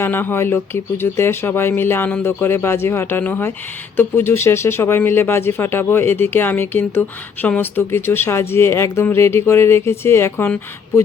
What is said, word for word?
আনা হয়। লক্ষ্মী পুজোতে সবাই মিলে আনন্দ করে বাজি ফাটানো হয়। তো পুজো শেষে সবাই মিলে বাজি ফাটাবো। এদিকে আমি কিন্তু সমস্ত কিছু সাজিয়ে একদম রেডি করে রেখেছি। এখন